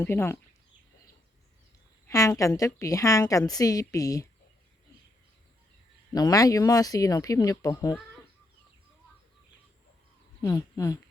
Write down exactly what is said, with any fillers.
พี่น้องห่างกันจักปีห่างกันสี่ปีน้องมาอยู่มอสี่น้องพิมพ์อยู่ปหกอืมอืม